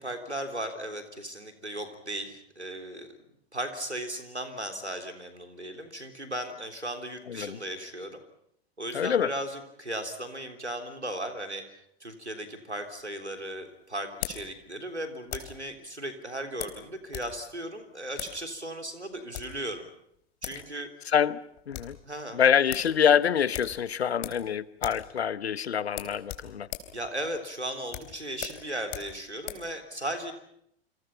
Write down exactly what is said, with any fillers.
Parklar var, evet, kesinlikle yok değil. Eee, park sayısından ben sadece memnun değilim. Çünkü ben, eee, şu anda yurt Evet. dışında yaşıyorum. O Öyle yüzden mi? birazcık kıyaslama imkânım da var. Hani, Türkiye'deki park sayıları, park içerikleri ve buradakini sürekli her gördüğümde kıyaslıyorum. Eee, açıkçası sonrasında da üzülüyorum. Çünkü Sen Hı hı. Hı hı. Bayağı yeşil bir yerde mi yaşıyorsun şu an, hani, parklar, yeşil alanlar bakımından? Ya, evet, şu an oldukça yeşil bir yerde yaşıyorum ve sadece